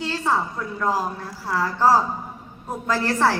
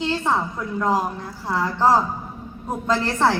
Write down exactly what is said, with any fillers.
ที่สาวคนรองนะคะก็อุปนิสัย